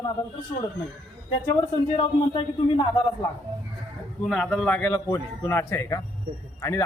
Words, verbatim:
नादाला तर सोडत नाही. त्याच्यावर संजय राऊत म्हणताय की तुम्ही नादालाच लागा. तू नादाला लागायला कोण आहे? तू नाचा आहे का? आणि